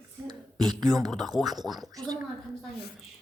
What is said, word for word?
Bekliyorum burada. Koş koş koş. O zaman arkamızdan yetiş.